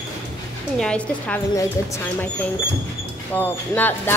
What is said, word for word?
Yeah, he's just having a good time, I think. Well, not that.